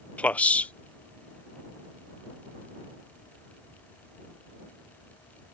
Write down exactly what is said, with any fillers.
plus